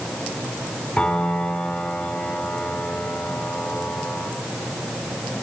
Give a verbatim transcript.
(no speech)